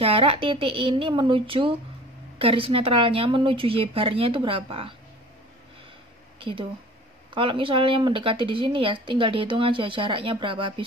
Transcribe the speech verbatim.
jarak titik ini menuju garis netralnya, menuju Y barnya itu berapa gitu. Kalau misalnya mendekati di sini ya tinggal dihitung aja jaraknya berapa habis